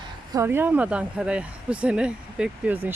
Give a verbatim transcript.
Kar yağmadı Ankara'ya. Bu sene bekliyoruz inşallah.